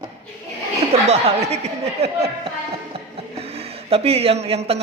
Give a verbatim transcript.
Terbalik. Tapi yang yang tengah